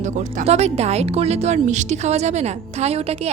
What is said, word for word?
করতাম। তবে ডায়েট করলে তো আর মিষ্টি খাওয়া যাবে না, তাই ওটাকে